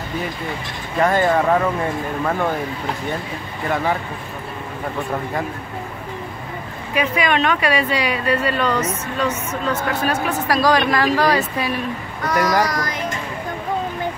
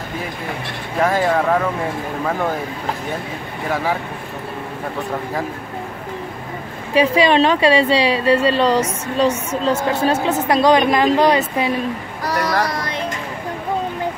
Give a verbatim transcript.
Dicen que ya se agarraron el hermano del presidente, que era narco, narcotraficante. Qué feo, ¿no? Que desde, desde los, ¿sí? los, los personas que los están gobernando sí. estén... estén narcos.